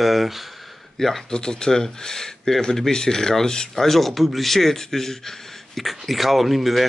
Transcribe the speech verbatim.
Uh, ja, dat dat uh, weer even de mist in gegaan is. Hij is al gepubliceerd, dus ik, ik haal hem niet meer weg.